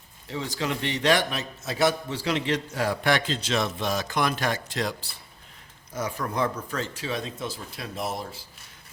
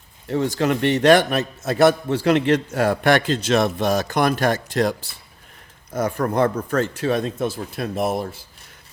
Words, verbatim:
it was going to be that, and I, I got was going to get a package of uh, contact tips uh, from Harbor Freight too. I think those were ten dollars.